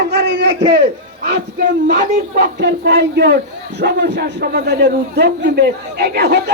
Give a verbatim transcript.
রেখে আজকে মালিক পক্ষের কয়েকজন সমস্যার সমাধানের উদ্যোগ নেবে, এটা হতে